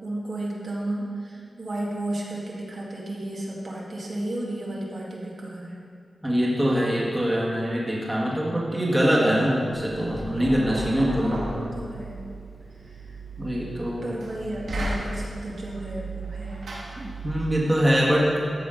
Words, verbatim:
उनको एकदम white wash करके दिखाते हैं कि ये सब पार्टी सही है और ये वाली पार्टी बेकार है। हाँ, ये तो है, ये तो है, मैंने भी देखा है मतलब, बट ये गलत है ना, ऐसे तो मतलब नहीं करना चाहिए ना उनको भी। हाँ वो तो है। वही तो। पर वही अब क्या कर सकते, जो है वो है। हम्म, ये तो है बट